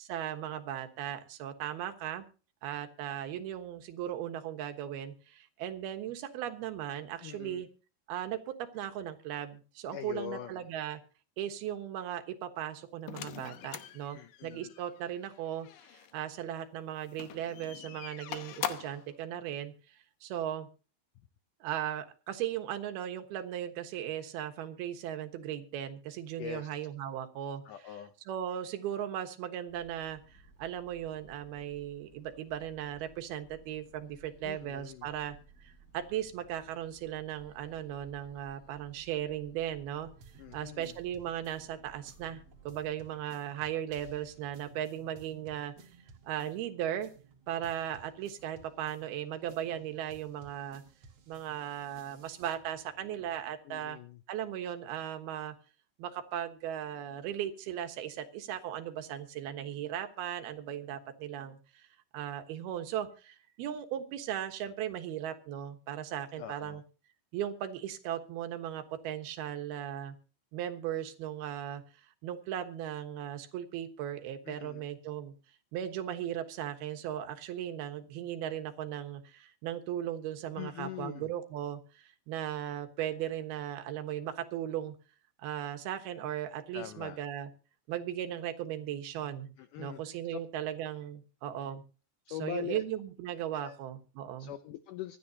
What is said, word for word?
sa mga bata. So, tama ka at, ah, 'yun yung siguro una kong gagawin and then yung sa club naman Mm. actually, ah, nag-put up na ako ng club. So, ang kulang na Ayun. talaga is yung mga ipapasok ko na mga bata 'no. Mm. Nag-i-scout na rin ako, ah, sa lahat ng mga grade levels sa mga naging estudyante ka na rin. So, ah, kasi yung ano 'no, yung club na yun kasi is, ah, from grade seven to grade ten kasi junior Yes. high yung hawak ko. Oo. So, siguro mas maganda na alam mo yun, ah, may iba't iba rin na representative from different levels Mm. para at least magkakaroon sila ng ano 'no, ng, ah, parang sharing din 'no. Ah, Mm. especially yung mga nasa taas na, kumbaga yung mga higher levels na, na puwedeng maging, ah, ah, leader para at least kahit papaano, eh, magabayan nila yung mga mga mas bata sa kanila at, ah, Mm. alam mo yun, ah, ma makapag, ah, relate sila sa isa't isa kung ano ba saan sila nahihirapan, ano ba yung dapat nilang, ah, i-hone. So, yung umpisa siyempre mahirap 'no, para sa'kin Oo. parang yung pag-i-scout mo ng mga potential, ah, members nung, ah, nung club ng, ah, school paper, eh, pero Mm. medyo medyo mahirap sa'kin. So, actually naghingi na rin ako ng ng tulong dun sa mga kapwa Mm. guro ko na puwede rin na alam mo yun, makatulong, ah, sa'kin or at least mag, Tama. ah, magbigay ng recommendation 'no, Mm. kung sino So yung talagang oo. So, So, yun bale yun yung ginagawa ko, oo. So, bukod dun s